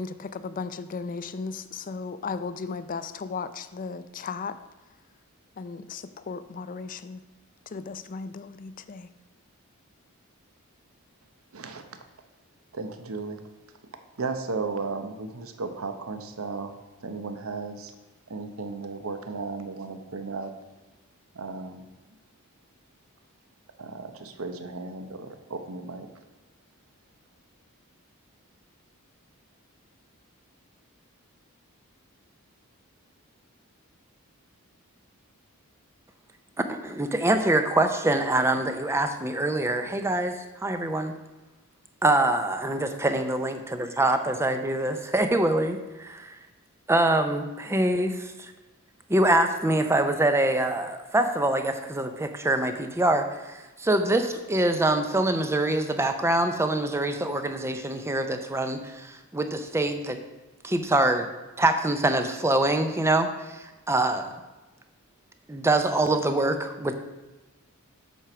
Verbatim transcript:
to pick up a bunch of donations, so I will do my best to watch the chat and support moderation to the best of my ability today. Thank you, Julie. Yeah, so um, we can just go popcorn style. If anyone has anything they're working on, they want to bring up, um, uh, just raise your hand or open your mic. To answer your question, Adam, that you asked me earlier, hey guys, hi everyone. Uh, I'm just pinning the link to the top as I do this. Hey Willie. Um, paste. You asked me if I was at a uh, festival, I guess because of the picture in my P T R. So this is um, Film in Missouri is the background. Film in Missouri is the organization here that's run with the state that keeps our tax incentives flowing, you know. Uh, does all of the work with